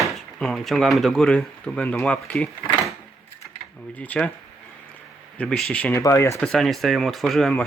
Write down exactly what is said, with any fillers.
O, i ciągamy do góry, tu będą łapki. No, widzicie? Żebyście się nie bali, ja specjalnie sobie ją otworzyłem